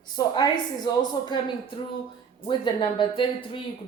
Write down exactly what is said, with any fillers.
So ice is also coming through with the number thirty-three. You could